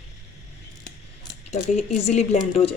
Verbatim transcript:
ताकि ये easily blend हो जाए।